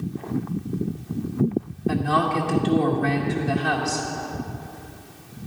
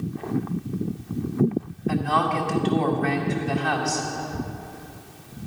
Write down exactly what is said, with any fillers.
A knock at the door rang through the house.